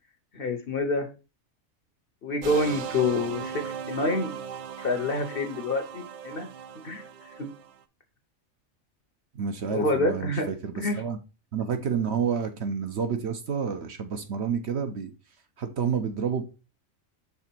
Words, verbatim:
اسمه ايه ده؟ we going to ستة وستين، فقال لها فين دلوقتي هنا. مش عارف هو ده. والله، مش فاكر، بس هو انا فاكر ان هو كان ظابط يا اسطى، شاب اسمراني كده بي... حتى هما بيضربوا